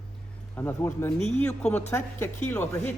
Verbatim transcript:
Þannig að þú ert með níu komma tveggja kílómetra hita.